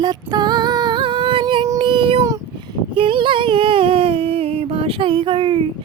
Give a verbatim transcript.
சொல்லத்தான் எண்ணியும் இல்லையே பாஷைகள்